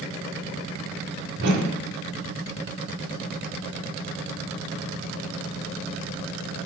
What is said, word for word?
(no speech)